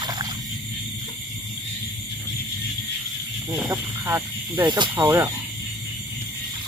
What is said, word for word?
ได้กับขาดได้กับเขาแล้ว